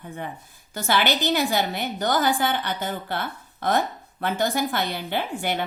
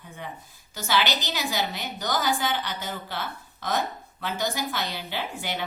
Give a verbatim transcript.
हजार। तो साढ़े तीन हजार में दो हजार आता रुका और वन थाउजेंड फाइव हंड्रेड जेला